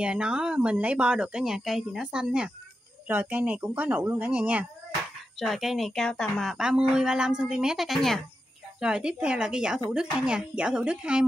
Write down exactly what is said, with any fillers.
nó mình lấy bo được cả nhà, cây thì nó xanh ha. Rồi cây này cũng có nụ luôn cả nhà nha. Rồi cây này cao tầm ba mươi ba mươi lăm xăng ti mét đó cả nhà. Rồi tiếp theo là cái giảo Thủ Đức cả nhà. Giảo Thủ Đức hai